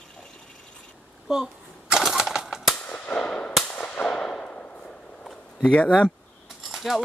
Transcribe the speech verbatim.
Pull. You get them?